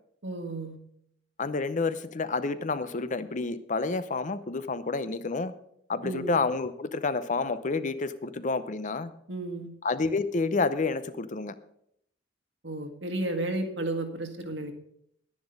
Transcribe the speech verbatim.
ஓ! அந்த ரெண்டு வருஷத்துல அதுகிட்ட நம்ம சொல்லிட்டோம். இப்படி பழைய ஃபார்ம புது ஃபார்ம் கூட இணைக்கணும். அப்படி சொல்லிட்டு ம். அவங்க குடுத்துருக்க அந்த ஃபார்ம் அப்படியே டீட்டெயில்ஸ் குடுத்துட்டோம் அப்படின்னா, ம். அதுவே தேடி அதுவே இணைச்சு குடுத்துருங்க. ஓ! பெரிய வேலை பளுவ குறைச்சிரும்னு நினைக்கிறேன்.